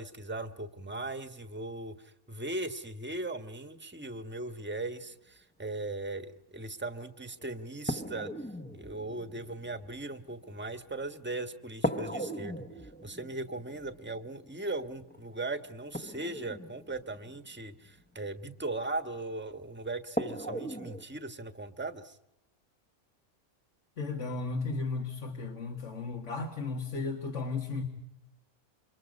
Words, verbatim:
pesquisar um pouco mais e vou ver se realmente o meu viés é, ele está muito extremista, eu devo me abrir um pouco mais para as ideias políticas de esquerda. Você me recomenda em algum, ir a algum lugar que não seja completamente é, bitolado, um lugar que seja somente mentiras sendo contadas? Perdão, eu não entendi muito sua pergunta. Um lugar que não seja totalmente